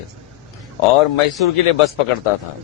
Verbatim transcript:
और मैसूर के लिए बस पकड़ता था।